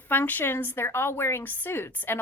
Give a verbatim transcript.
functions, they're all wearing suits, and